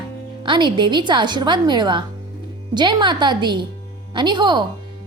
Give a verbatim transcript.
आणि देवीचा आशीर्वाद मिळवा. जय माता दी. आणि हो,